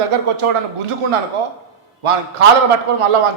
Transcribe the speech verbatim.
దగ్గరకు వచ్చేవాడు గుంజుకుండా అనుకో వాని కాలర్ పట్టుకొని మళ్ళీ